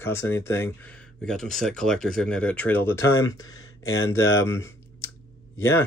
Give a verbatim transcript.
cost anything. We got some set collectors in there that trade all the time. And um, yeah,